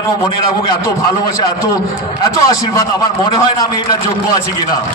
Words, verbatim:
মনে রাখুক, এত ভালোবাসা, এত এত আশীর্বাদ, আমার মনে হয় না আমি এটা যোগ্য আছি কিনা।